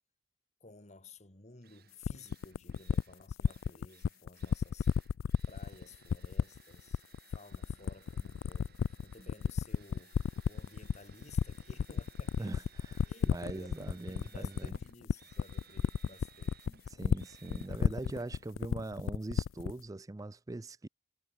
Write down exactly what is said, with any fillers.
com o nosso mundo físico, eu digo, né? Com a nossa natureza, com as nossas praias, florestas, fauna, flora como um todo. Não estou querendo ser o, o ambientalista aqui, mas ambiente bastante disso, sabe? Eu acredito bastante. Sim, sim. Na verdade, eu acho que eu vi uma, uns estudos, assim, umas pesquisas